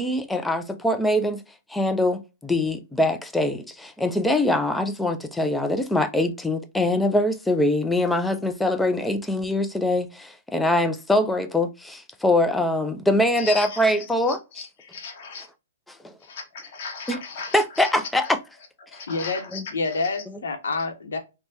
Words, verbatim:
Me and our support mavens handle the backstage. And today, y'all, I just wanted to tell y'all that it's my eighteenth anniversary. Me and my husband celebrating eighteen years today. And I am so grateful for um, the man that I prayed for. Yeah, that, yeah, that's, uh, I, that.